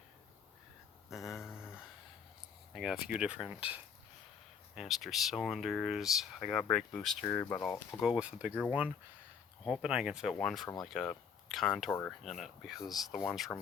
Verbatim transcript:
Uh, I got a few different master cylinders. I got a brake booster, but I'll, I'll go with the bigger one. I'm hoping I can fit one from like a Contour in it, because the ones from